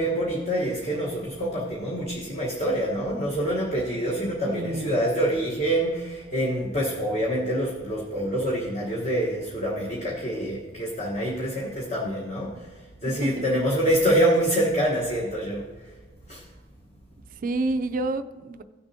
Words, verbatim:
bonita, y es que nosotros compartimos muchísima historia, ¿no? No solo en apellidos, sino también en ciudades de origen, en, pues obviamente los, los pueblos originarios de Sudamérica que, que están ahí presentes también, ¿no? Es decir, tenemos una historia muy cercana, siento yo. Sí, yo